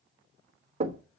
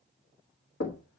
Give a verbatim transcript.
(no speech)